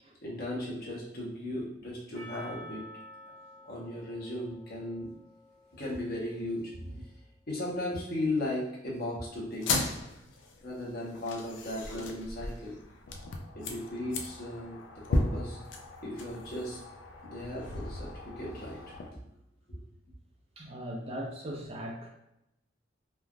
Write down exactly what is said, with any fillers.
Internship just to give, just to have it on your resume can can be very huge. It sometimes feel like a box to tick rather than part of that learning cycle. It defeats uh, the purpose if you are just there for the certificate, right? Uh, that's so sad.